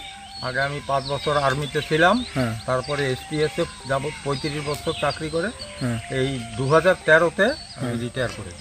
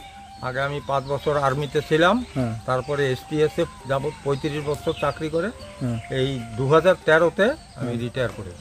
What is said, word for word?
আগে আমি পাঁচ বছর আর্মিতে ছিলাম, তারপরে এসটিএসএফ যাবত পঁয়ত্রিশ বছর চাকরি করে এই দু হাজার তেরোতে আমি রিটায়ার করেছি।